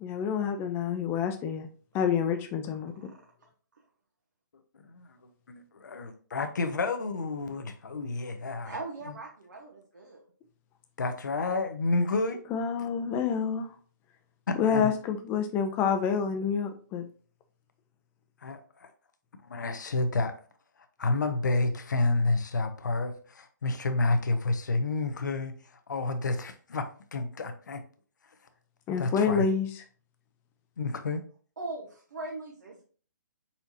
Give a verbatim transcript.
Yeah, we don't have them down here where I stay at. I be in Richmond somewhere. Rocky Road. Oh yeah. Oh yeah, Rocky Road is good. That's right. Good. Carvel. Well, I could place named Carvel in New York, but I, when I said that, I'm a big fan of South Park. Mister Mackey was saying good all the fucking time. And That's Friendlies. Right. Okay. Oh, Friendlies is